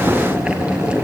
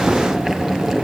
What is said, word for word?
(no speech)